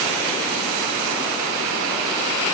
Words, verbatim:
(no speech)